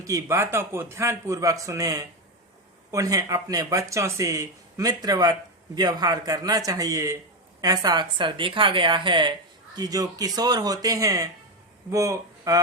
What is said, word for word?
की बातों को ध्यानपूर्वक सुनें। उन्हें अपने बच्चों से मित्रवत व्यवहार करना चाहिए। ऐसा अक्सर देखा गया है कि जो किशोर होते हैं वो